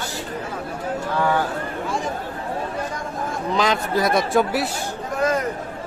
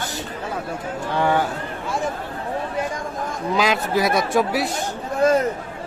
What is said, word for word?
March দুই হাজার চব্বিশ